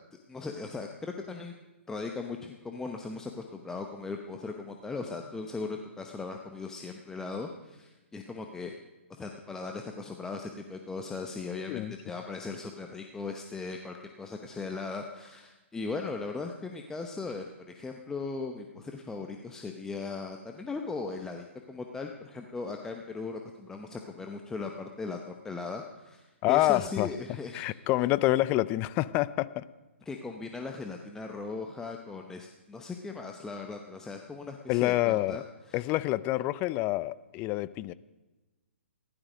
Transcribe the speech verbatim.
no sé, o sea, creo que también radica mucho en cómo nos hemos acostumbrado a comer el postre como tal. O sea, tú seguro en tu caso lo habrás comido siempre helado y es como que, o sea, tu paladar está acostumbrado a este tipo de cosas y obviamente sí, te va a parecer súper rico este, cualquier cosa que sea helada. Y bueno, la verdad es que en mi caso, eh, por ejemplo, mi postre favorito sería también algo heladito como tal. Por ejemplo, acá en Perú acostumbramos a comer mucho la parte de la torta helada, que es Ah, así, combina también la gelatina. que combina la gelatina roja con es- no sé qué más, la verdad, pero o sea, es como una Es especie de la, torta. es la gelatina roja y la, y la de piña.